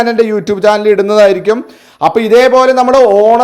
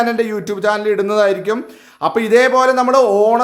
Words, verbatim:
ഞാൻ എൻ്റെ യൂട്യൂബ് ചാനലിൽ ഇടുന്നതായിരിക്കും. അപ്പോൾ ഇതേപോലെ നമ്മൾ ഓണ